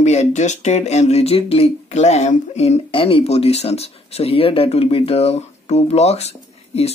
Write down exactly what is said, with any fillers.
be adjusted and rigidly clamped in any positions. So here that will be the two blocks is